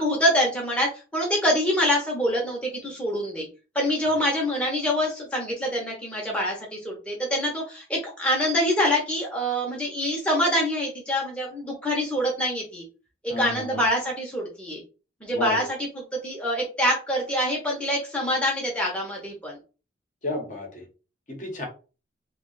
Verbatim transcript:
होतं त्यांच्या मनात, म्हणून ते कधीही मला असं बोलत नव्हते, की "तू सोडून दे." पण मी जेव्हा माझ्या मनाने जेव्हा स सांगितलं त्यांना, की माझ्या बाळासाठी सोडते, तर त्यांना तो एक आनंदही झाला, की अ, म्हणजे ही समाधानी आहे तिच्या म्हणजे आपण दुःखाने सोडत नाहीये ती. एक हं, हं, आनंद हं. बाळासाठी सोडतीये. म्हणजे वाह! वाह! बाळासाठी फक्त ती अ, एक त्याग करते आहे, पण तिला एक समाधान आहे त्या त्यागामध्ये पण. क्या बात है! किती छान.